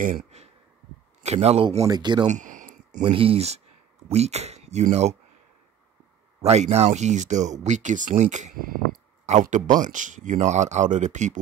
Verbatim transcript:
and Canelo want to get him when he's weak, you know. Right now, he's the weakest link out the bunch, you know, out, out of the people